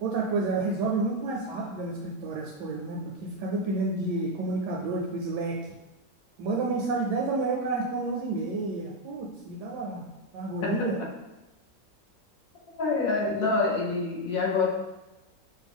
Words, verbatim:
Outra coisa, ela resolve muito mais rápido no escritório as coisas, né? Porque ficar dependendo de comunicador, tipo Slack. Manda uma mensagem dez da manhã, o cara responde onze e meia. Putz, me dá uma, uma agonia. Ai, ai, não, e, e agora